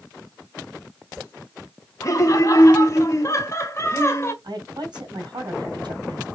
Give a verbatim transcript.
I had quite set my heart on that job.